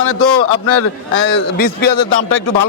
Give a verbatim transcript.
মানে তো আপনার বীজ পেঁয়াজের দামটা একটু ভালো